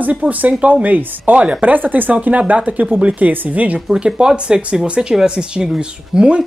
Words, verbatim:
doze por cento ao mês. Olha, presta atenção aqui na data que eu publiquei esse vídeo, porque pode ser que se você estiver assistindo isso muito